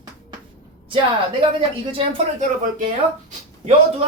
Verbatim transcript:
자, 내가 그냥 이거 젬플을 들어볼게요. 요 두